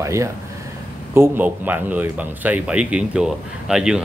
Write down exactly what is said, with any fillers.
bảy cứu một mạng người bằng xây bảy kiển chùa. À, Dương